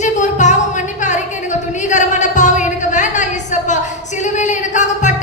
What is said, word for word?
ஒரு பாவம் மன்னிப்பு அறிக்கை எனக்கு துணிகரமான பாவம் எனக்கு வேண்டாம் இயேசப்பா, சிலுவையில் எனக்காக